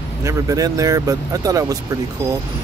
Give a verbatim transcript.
Never been in there, but I thought it was pretty cool.